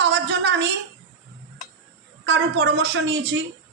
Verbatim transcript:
পাওয়ার জন্য আমি কারোর পরামর্শ নিয়েছি,